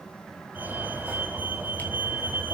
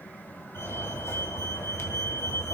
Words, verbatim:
(no speech)